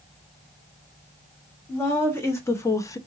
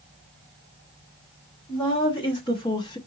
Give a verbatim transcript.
Love is the fulf-